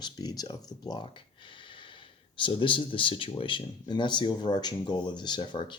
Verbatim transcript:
speeds of the block. So this is the situation, and that's the overarching goal of this F R Q.